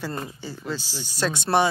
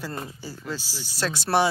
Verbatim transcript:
and it was six months.